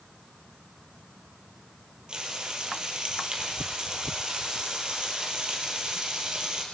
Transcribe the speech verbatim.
(no speech)